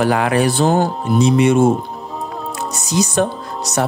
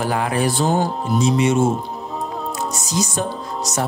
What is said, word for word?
La raison numéro six, ça